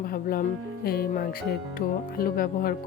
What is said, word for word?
ভাবলাম এই মাংসে একটু আলু ব্যবহার